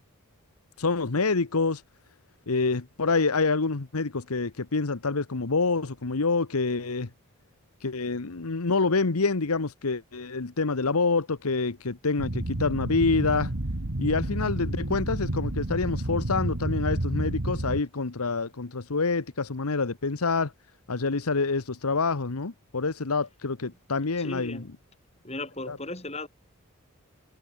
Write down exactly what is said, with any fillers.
son los médicos. Eh, por ahí hay algunos médicos que, que piensan tal vez como vos o como yo, que, que no lo ven bien, digamos, que el tema del aborto, que, que tengan que quitar una vida. Y al final de, de cuentas es como que estaríamos forzando también a estos médicos a ir contra, contra su ética, su manera de pensar, a realizar estos trabajos, ¿no? Por ese lado creo que también Sí, hay... mira, por, por ese lado.